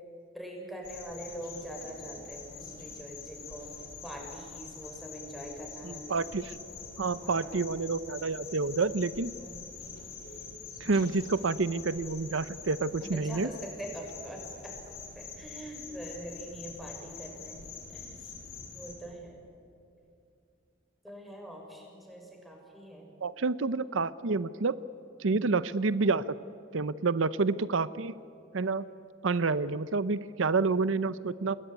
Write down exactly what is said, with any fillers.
Drink करने वाले लोग ज़्यादा जाते हैं, जिनको पार्टीज वो सब एंजॉय करना है। पार्टी, हाँ पार्टी वाले लोग ज़्यादा जाते हैं उधर, लेकिन जिसको पार्टी नहीं करनी वो भी जा सकते, ऐसा कुछ नहीं है। जा सकते हैं, ऑफ कोर्स जा सकते हैं, ज़रूरी नहीं है पार्टी करने, वो तो है। तो है ऑप्शंस वैसे काफ़ी है। ऑप्शन तो मतलब काफ़ी है, मतलब चाहिए तो लक्षद्वीप भी जा सकते हैं, मतलब लक्षद्वीप तो काफ़ी है ना अनराइवल्ड है, मतलब अभी ज़्यादा लोगों ने ना उसको इतना